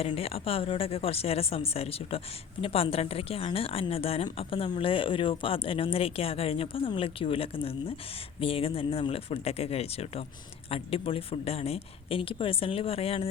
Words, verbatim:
ഉണ്ട്. അപ്പോൾ അവരോടൊക്കെ കുറച്ച് നേരം സംസാരിച്ചു കേട്ടോ. പിന്നെ പന്ത്രണ്ടരയ്ക്കാണ് അന്നദാനം. അപ്പോൾ നമ്മൾ ഒരു പതിനൊന്നരയ്ക്ക് കഴിഞ്ഞപ്പോൾ നമ്മൾ ക്യൂവിലൊക്കെ നിന്ന് വേഗം തന്നെ നമ്മൾ ഫുഡൊക്കെ കഴിച്ചു കേട്ടോ. അടിപൊളി ഫുഡാണ്. എനിക്ക് പേഴ്സണലി പറയുകയാണെന്ന്